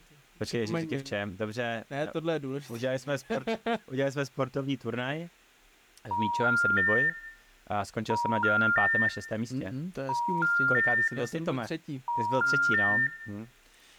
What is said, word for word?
Počkej, ještě ti v čem, dobře. Ne, tohle je důležité. Udělali jsme, sport, udělali jsme sportovní turnaj v míčovém sedmiboji a skončil jsem na děleném pátém a šestém místě. Mm-hmm, to je hezký umístění. Kolikátý jsi byl ty, Tome? Třetí. Ty jsi byl třetí, no. Mm.